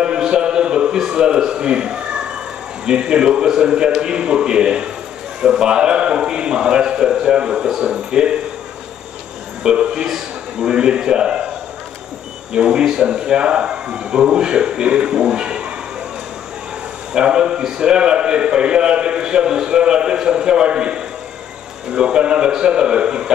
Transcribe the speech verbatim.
दिवसात जर बत्तीस हजार असतील, जिथे लोकसंख्या तीन कोटी आहे, तर बारा कोटी महाराष्ट्राच्या लोकसंख्येत बत्तीस गुणिले चार एवढी संख्या उद्भवू शकते, होऊ शकते. त्यामुळे तिसऱ्या लाटेत पहिल्या लाटेपेक्षा दुसऱ्या लाटेत संख्या वाढली. लोकांना लक्षात आलं की